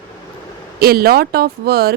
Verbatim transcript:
A lot of work